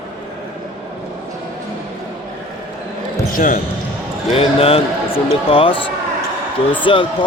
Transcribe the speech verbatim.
Şen. Yeniden uzun bir pas. Güzel pas.